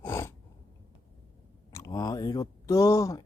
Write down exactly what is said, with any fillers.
와, 이것도